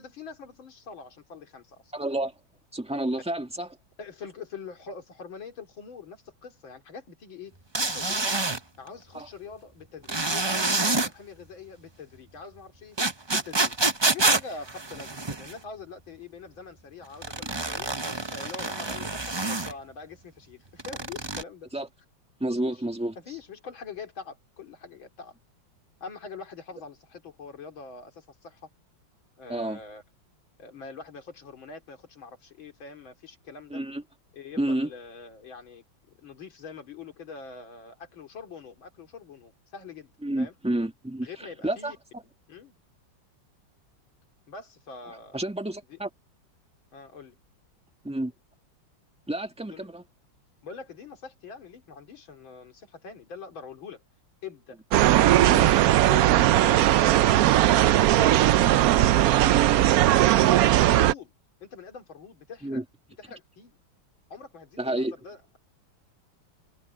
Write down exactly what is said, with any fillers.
في ناس ما بتصليش صلاه عشان تصلي خمسه اصلا. سبحان الله سبحان الله فعلا صح. في في في حرمانيه الخمور نفس القصه، يعني حاجات بتيجي ايه، عاوز تخش رياضه بالتدريج، حميه غذائيه بالتدريج، عاوز ما اعرفش ايه بالتدريج، مش حاجه خبط لازم. الناس عاوزه دلوقتي ايه، بقينا في زمن سريع، عاوزه كل حاجه اللي هو انا بقى جسمي فشيخ. الكلام ده بالظبط مظبوط مظبوط. مفيش، مش كل حاجه جايه بتعب، كل حاجه جايه بتعب. اهم حاجه الواحد يحافظ على صحته، هو الرياضه اساسها الصحه. اه ما الواحد ما ياخدش هرمونات، ما ياخدش ما اعرفش ايه، فاهم؟ ما فيش الكلام ده. يفضل يعني نضيف زي ما بيقولوا كده، اكل وشرب ونوم، اكل وشرب ونوم، سهل جدا، فاهم؟ غير ما يبقى لا صح صح. بس ف عشان برضه صح. اه قول لي. امم لا تكمل كمل. اه بقول لك دي نصيحتي يعني ليك، ما عنديش نصيحه تاني، ده اللي اقدر اقوله لك. ابدا. انت بني ادم فرهود، بتحرق بتحرق كتير، عمرك ما هتزيد النظر ده.